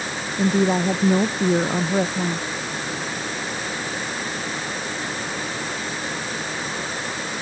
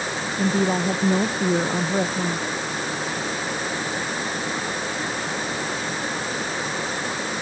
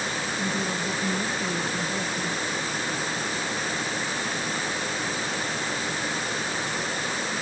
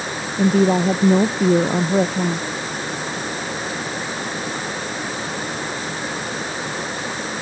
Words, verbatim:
Indeed, I have no fear on her account.